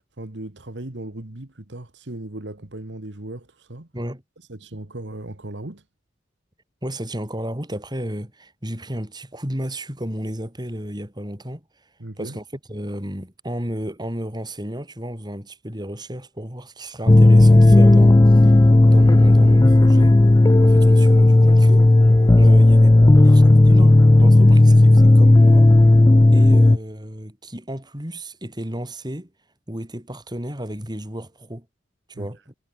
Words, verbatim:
enfin, de travailler dans le rugby plus tard, tu sais, au niveau de l'accompagnement des joueurs, tout ça. Ouais. Ça tient encore, euh, encore la route. Ouais, ça tient encore la route. Après, euh, j'ai pris un petit coup de massue, comme on les appelle, euh, il y a pas longtemps. Parce Ok. qu'en fait, euh, en me, en me renseignant, tu vois, en faisant un petit peu des recherches pour voir ce qui serait intéressant de faire dans, dans mon, dans mon projet, en fait, je me suis rendu compte que, euh, il y avait déjà énormément d'entreprises qui faisaient comme moi et euh, qui, en plus, étaient lancées ou étaient partenaires avec des joueurs pros, tu vois. Ok.